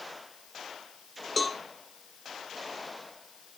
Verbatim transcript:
(no speech)